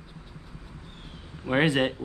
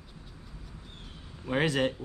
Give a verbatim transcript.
Where is it?